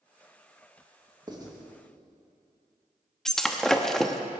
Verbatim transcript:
(no speech)